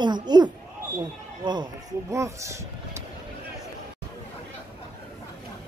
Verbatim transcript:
Oh, oh, oh, wow, so much.